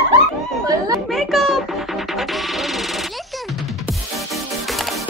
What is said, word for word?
Makeup.